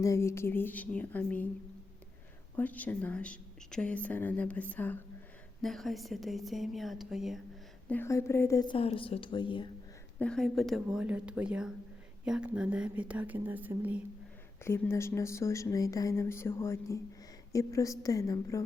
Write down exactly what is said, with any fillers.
на віки вічні. Амінь. Отче наш, що єси на небесах, нехай святиться ім'я Твоє, нехай прийде царство Твоє, нехай буде воля Твоя, як на небі, так і на землі. Хліб наш насущний дай нам сьогодні, і прости нам провини